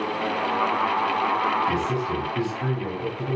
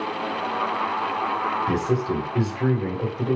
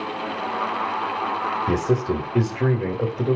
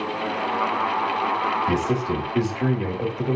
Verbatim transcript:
The assistant is streaming a three